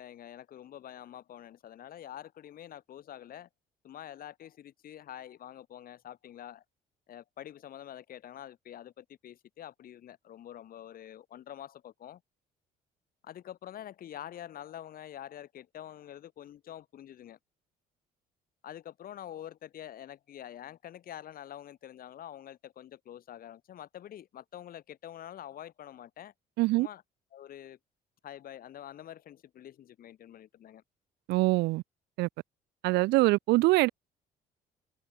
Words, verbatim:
எங்க எனக்கு ரொம்ப பயம் அம்மா அப்பாவை நினைச்சு. அதனால யாரு கூடயுமே நான் க்ளோஸ் ஆகல. சும்மா எல்லார்ட்டயும் சிரிச்சு, ஹாய் வாங்க போங்க சாப்பிட்டீங்களா? அ படிப்பு சம்மந்தமா எதாவது கேட்டாங்கன்னா, அது பே அத பத்தி பேசிட்டு அப்படி இருந்தேன். ரொம்ப ரொம்ப ஒரு ஒன்றரை மாசம் பக்கம். அதுக்கப்புறம் தான் எனக்கு யார் யார் நல்லவங்க, யார் யார் கெட்டவங்கங்கிறது கொஞ்சம் புரிஞ்சுதுங்க. அதுக்கப்புறம் நான் ஒவ்வொருத்தர்ட்டயா எனக்கு என் கண்ணுக்கு யாரெல்லாம் நல்லவங்கன்னு தெரிஞ்சாங்களோ, அவங்கள்ட்ட கொஞ்சம் க்ளோஸ் ஆக ஆரம்பிச்சேன். மத்தபடி மத்தவங்கள கெட்டவங்கனாலும் அவாய்ட் பண்ண மாட்டேன். ம்ஹ்ம். சும்மா ஒரு ஹாய், பாய் அந்த அந்த மாரி ஃப்ரெண்ட்ஷிப் ரிலேஷன்ஷிப் மெயின்டெயின் பண்ணிட்டு இருந்தேங்க. ஓ! சிறப்பு. அதாவது ஒரு புது இட